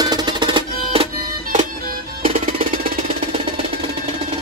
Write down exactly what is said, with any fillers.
(no speech)